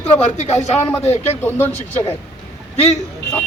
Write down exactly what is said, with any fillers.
भरती काही शाळांमध्ये एक एक दोन दोन शिक्षक आहेत की